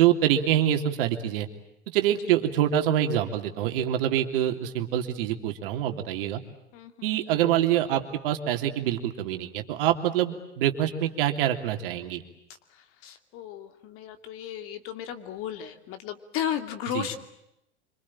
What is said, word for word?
जो तरीके हैं ये सब सारी चीज़ें हैं। तो चलिए एक छो छोटा-सा मैं एग्ज़ाम्पल देता हूँ। एक मतलब एक सिंपल सी चीज़ें पूछ रहा हूँ, आप बताइएगा हुँ, हुँ। कि अगर मान लीजिए आपके पास पैसे की बिल्कुल कमी नहीं है, तो आप मतलब ब्रेकफ़ास्ट में क्या-क्या रखना चाहेंगी? ओह! मेरा तो ये ये तो मेरा गोल है मतलब जी। ग्रोश